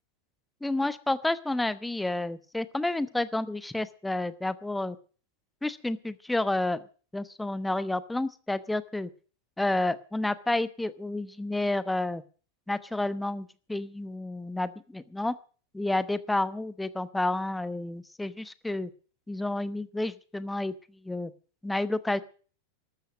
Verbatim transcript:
Oui, moi, je partage ton avis. Euh, c'est quand même une très grande richesse euh, d'avoir plus qu'une culture euh, dans son arrière-plan, c'est-à-dire que euh, on n'a pas été originaire euh, naturellement du pays où on habite maintenant. Il y a des parents ou des grands-parents, euh, c'est juste que ils ont immigré justement et puis euh, on a eu l'occasion